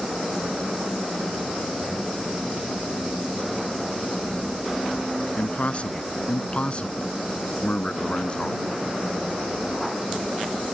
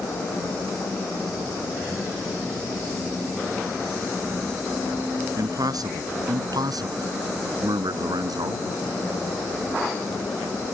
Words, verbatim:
Impossible, impossible, murmured Lorenzo.